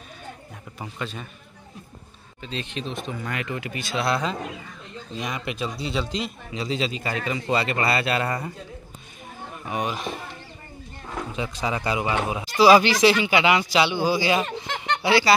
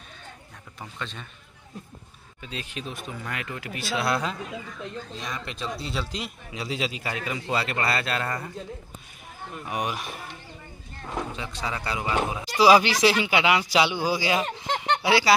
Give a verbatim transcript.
यहाँ पे पंकज हैं। पे देखिए दोस्तों मैट वैट बिछ रहा है यहाँ पे। जल्दी जल्दी जल्दी जल्दी कार्यक्रम को आगे बढ़ाया जा रहा है और सारा कारोबार हो रहा है। तो अभी से इनका डांस चालू हो गया। अरे